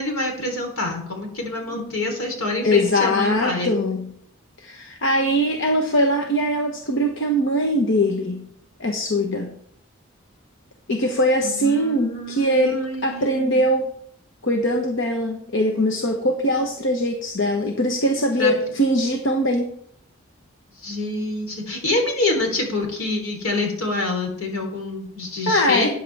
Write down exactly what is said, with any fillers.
ele vai apresentar? Como que ele vai manter essa história em frente à mãe e pai? Exato. Aí ela foi lá e aí ela descobriu que a mãe dele é surda. E que foi assim que ele aprendeu cuidando dela. Ele começou a copiar os trejeitos dela. E por isso que ele sabia Pra- fingir tão bem. Gente. E a menina, tipo, que, que alertou ela? Teve alguns Ah, desfechos?